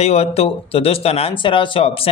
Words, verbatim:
થયું હતું? તો દોસ્તો આન્સર આવશે ઓપ્શન